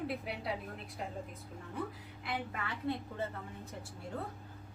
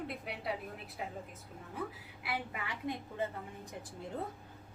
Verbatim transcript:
Different and unique స్టైల్లో తీసుకున్నాను. And back neck కూడా గమనించవచ్చు మీరు,